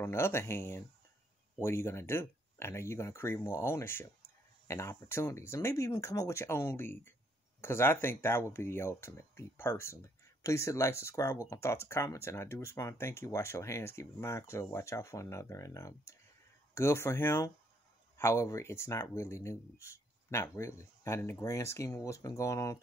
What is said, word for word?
On the other hand, what are you going to do? I know you're going to create more ownership and opportunities, and maybe even come up with your own league, because I think that would be the ultimate, me personally. Please hit like, subscribe, welcome thoughts and comments, and I do respond. Thank you. Wash your hands, keep your mind clear, watch out for one another, and um, good for him. However, it's not really news. Not really. Not in the grand scheme of what's been going on.